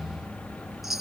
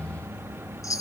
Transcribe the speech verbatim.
(no speech)